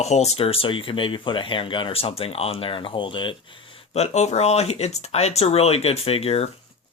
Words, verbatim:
a holster so you can maybe put a handgun or something on there and hold it. But overall, it's it's a really good figure.